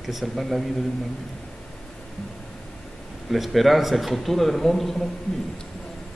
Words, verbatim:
que salvar la vida de un bambino. La esperanza, el futuro del mondo sono bambini.